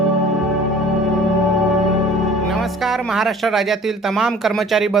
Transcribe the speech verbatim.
नमस्कार. महाराष्ट्र राज्यातील तमाम कर्मचारी